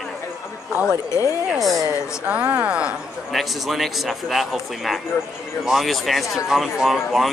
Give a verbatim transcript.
Oh, it is. Uh. Next is Linux. After that, hopefully Mac. As long as fans keep coming, as long